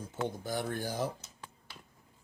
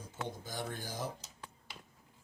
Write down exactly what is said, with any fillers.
Pull the battery out.